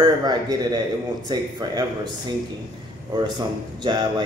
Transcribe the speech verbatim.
Wherever I get it at, it won't take forever syncing or some jive like